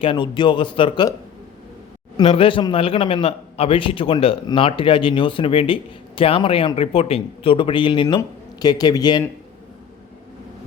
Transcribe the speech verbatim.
ഉദ്യോഗസ്ഥർക്ക് നിർദ്ദേശം നൽകണമെന്ന് അപേക്ഷിച്ചുകൊണ്ട് നാട്ടുരാജ്യ ന്യൂസിനു വേണ്ടി ക്യാമറ ആൻഡ് റിപ്പോർട്ടിംഗ് തൊടുപുഴയിൽ നിന്നും കെ കെ വിജയൻ.